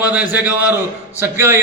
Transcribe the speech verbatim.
దశ వారు చక్కగా